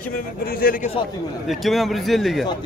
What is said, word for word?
ikki ming bir yuz ellikka sotdik uni. ikki ming bir yuz ellikka.